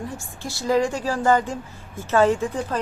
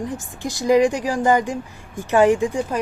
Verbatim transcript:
Hepsi kişilere de gönderdim. Hikayede de paylaştım.